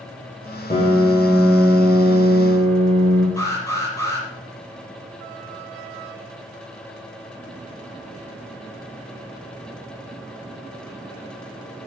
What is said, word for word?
(no speech)